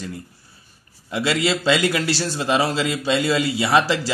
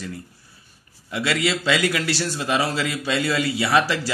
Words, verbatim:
नहीं। अगर ये पहली कंडीशंस बता रहा हूँ, अगर ये पहली वाली यहाँ तक